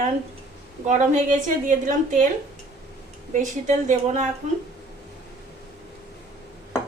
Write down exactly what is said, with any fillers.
গরম হয়ে গেছে, দিয়ে দিলাম তেল। বেশি তেল দেব না এখন।